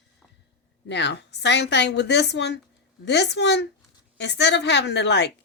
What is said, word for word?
Now, same thing with this one. This one, instead of having to like